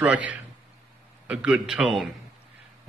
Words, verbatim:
struck a good tone.